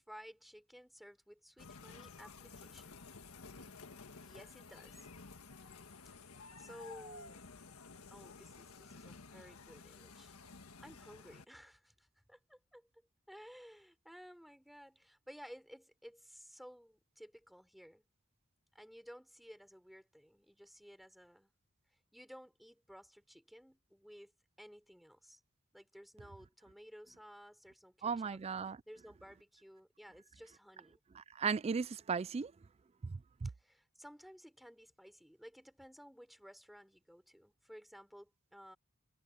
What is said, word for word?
fried chicken served with sweet honey application. Yes, it does. So, oh, this is this is a very good image. I'm hungry. Oh my god! But yeah, it, it's it's so typical here, and you don't see it as a weird thing. You just see it as a you don't eat broster chicken with anything else. Like there's no tomato sauce, there's no Oh my ketchup, god. there's no barbecue. Yeah, it's just honey. And it is spicy? Sometimes it can be spicy. Like it depends on which restaurant you go to. For example,